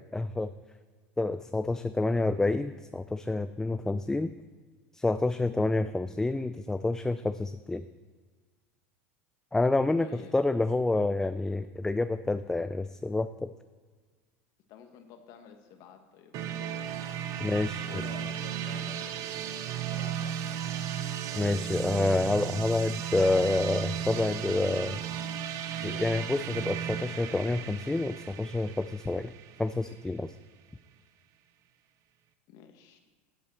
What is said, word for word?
أهو. تسعتاشر تمانية وأربعين، تسعتاشر اتنين وخمسين، تسعتاشر تمانية وخمسين، تسعتاشر خمسة وستين. أنا لو منك أختار اللي هو يعني الإجابة التالتة يعني، بس براحتك. انت ممكن طب تعمل السبعات طيب. ماشي. ماشي. آه، هب- هبعد آه، هبعد آه، يعني بص هتبقى تسعتاشر تمانية وخمسين و تسعتاشر خمسة وسبعين، خمسة وستين قصدي. ماشي.